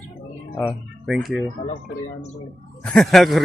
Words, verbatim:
Oh, thank you. Alam, Koreano ko eh.